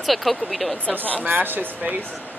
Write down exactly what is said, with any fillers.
That's what Coke will be doing sometimes. Smash his face.